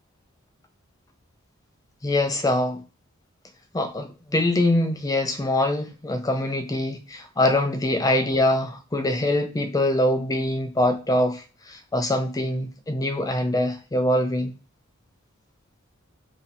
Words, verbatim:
Yes, uh, uh, building a small uh, community around the idea could help people love being part of uh, something new and uh, evolving.